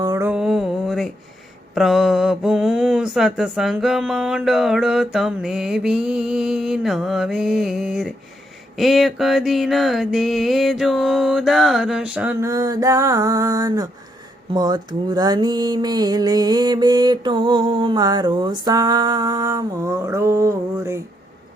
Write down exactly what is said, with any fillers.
મળો રે પ્રભુ સત્સંગ મંડળ તમને વિનવે રે એક દિન દેજો દર્શન દાન મથુરાની મેલે બેટો મારો સામળો રે